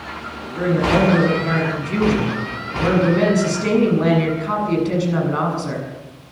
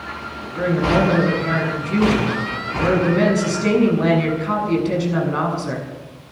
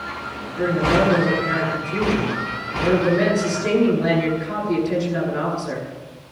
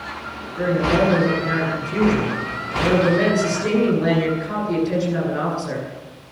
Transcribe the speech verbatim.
During the members of parent confusion, there was a man sustaining lanyard caught the attention of an officer.